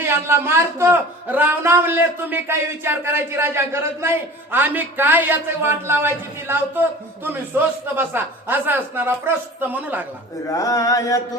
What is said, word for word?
यांना मारतो. रावणा म्हणले तुम्ही काही विचार करायची राजा गरज नाही, आम्ही काय याचे वाट लावायची ती लावतो, तुम्ही स्वस्त बसा. असा असणारा प्रश्न म्हणू लागला.